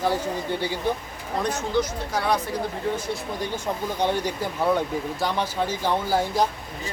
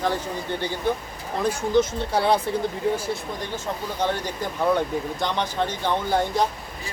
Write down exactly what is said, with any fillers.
Collection কিন্তু এটা কিন্তু অনেক সুন্দর সুন্দর কালার আছে, কিন্তু ভিডিওর শেষ পর্যন্ত দেখলে সবগুলো কালারই দেখতে ভালো লাগবে। এগুলো জামা, শাড়ি, গাউন, লেহেঙ্গা